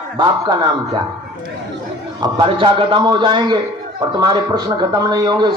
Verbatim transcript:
बाप का नाम क्या? अब परीक्षा खत्म हो जाएंगे और तुम्हारे प्रश्न खत्म नहीं होंगे।